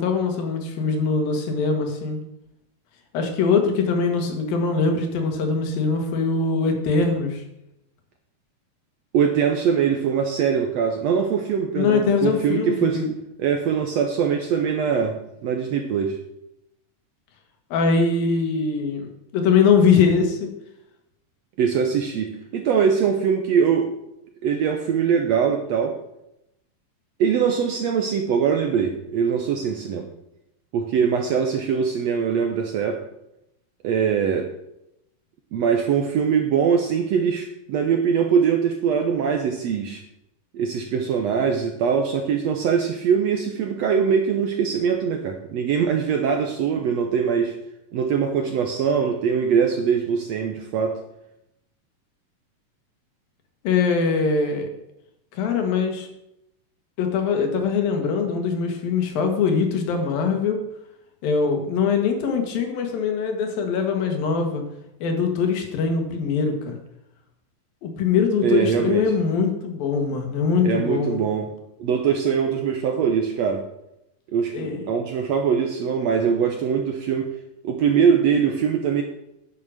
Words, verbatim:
estavam lançando muitos filmes no, no cinema, assim. Acho que outro que também não, que eu não lembro de ter lançado no cinema foi o Eternos. O Eternos também, ele foi uma série no caso. Não, não foi um filme, perdão. Não, Eternos foi um é um filme, filme que foi, é, foi lançado somente também na, na Disney Plus. Aí eu também não vi esse. Esse eu assisti. Então, esse é um filme que eu... Ele é um filme legal e tal. Ele lançou no cinema sim, pô, agora eu lembrei. Ele lançou sim no cinema. Porque Marcelo assistiu no cinema, eu lembro dessa época. É... Mas foi um filme bom, assim, que eles, na minha opinião, poderiam ter explorado mais esses, esses personagens e tal. Só que eles lançaram esse filme e esse filme caiu meio que no esquecimento, né, cara? Ninguém mais vê nada sobre, não tem mais... Não tem uma continuação, não tem um ingresso desde o C M, de fato. É... Cara, mas... Eu tava, eu tava relembrando, um dos meus filmes favoritos da Marvel, é o, não é nem tão antigo, mas também não é dessa leva mais nova, é Doutor Estranho, o primeiro, cara. O primeiro Doutor é, Estranho realmente. É muito bom, mano, é muito é bom. É muito bom. O Doutor Estranho é um dos meus favoritos, cara. Eu, é. é um dos meus favoritos, não mais, eu gosto muito do filme. O primeiro dele, o filme também,